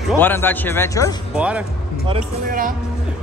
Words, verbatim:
Bora andar de Chevette hoje? Bora. Bora acelerar.